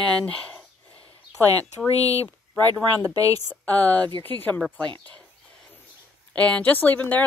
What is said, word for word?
and plant three right around the base of your cucumber plant. And just leave them there.